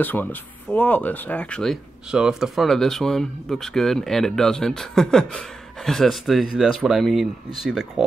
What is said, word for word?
This one is flawless, actually. So if the front of this one looks good, and it doesn't, that's the that's what I mean. You see the quality.